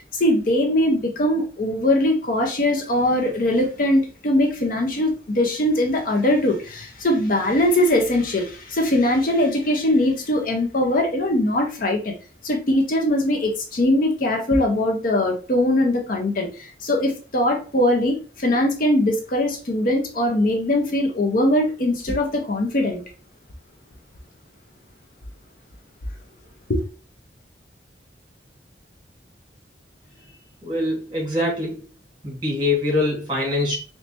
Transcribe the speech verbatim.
See, they may become overly cautious or reluctant to make financial decisions in the adulthood. So balance is essential. So financial education needs to empower, you know, not frighten. So teachers must be extremely careful about the tone and the content. So if taught poorly, finance can discourage students or make them feel overwhelmed instead of the confident. Well, exactly. Behavioral finance